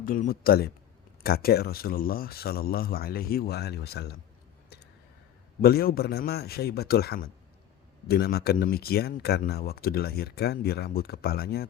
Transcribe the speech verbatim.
Abdul Muttalib, kakek Rasulullah Shallallahu Alaihi Wasallam. Beliau bernama Syaibatul Hamad. Dinamakan demikian karena waktu dilahirkan di rambut kepalanya